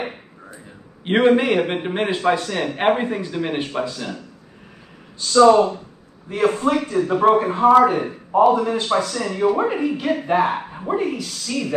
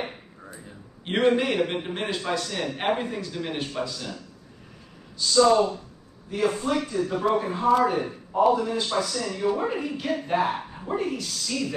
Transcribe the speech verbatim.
You and me have been diminished by sin. Everything's diminished by sin. So, the afflicted, the brokenhearted, all diminished by sin. You go, where did he get that? Where did he see that?